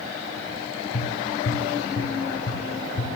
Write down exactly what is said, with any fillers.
(no speech)